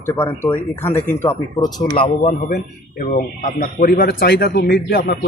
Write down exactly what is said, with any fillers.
করতে পারেন। তো এখানে কিন্তু আপনি প্রচুর লাভবান হবেন এবং আপনার পরিবারের চাহিদা তো মিটবে, আপনার